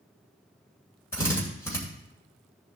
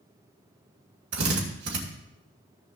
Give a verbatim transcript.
(no speech)